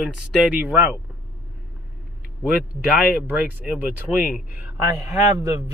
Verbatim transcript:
and steady route with diet breaks in between. I have the